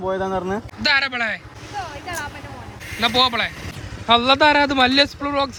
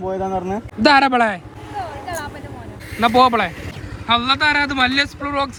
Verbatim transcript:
പോയതാന്ന് പറഞ്ഞു. ഇതാരാ പിളേ? എന്നാ പോവാ പിളേ. അല്ല താരാ അത് വലിയ എക്സ്പ്ലോർ വ്ളോഗ്സ്.